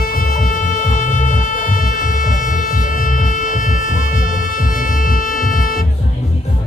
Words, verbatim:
(no speech)